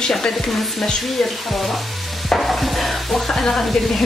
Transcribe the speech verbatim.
باش يعطي ديك النسمه شويه د الحراره واخا انا غندير ليه